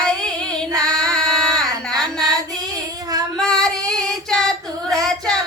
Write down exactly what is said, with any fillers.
ना नदी हमारी चतुर चल